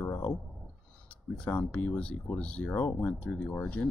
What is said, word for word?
zero. We found b was equal to zero. It went through the origin.